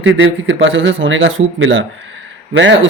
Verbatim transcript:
देव की कृपा से उसे सोने का सूप मिला। वह